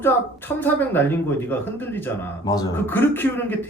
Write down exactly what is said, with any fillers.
수작 천사백 날린 거에 네가 흔들리잖아. 맞아요. 그 그릇 키우는 게